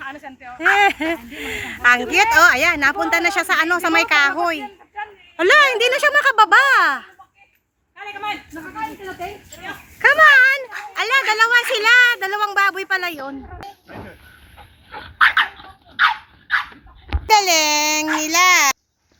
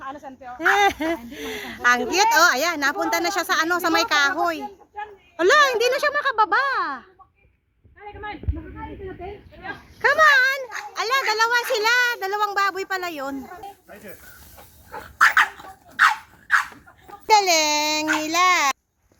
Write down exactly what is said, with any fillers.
Ang cute, oh, ayan, napunta na siya sa ano, sa may kahoy. Hala, hindi na siya makababa. Come on! Ala, dalawa sila. Dalawang baboy pala yun. Galing nila.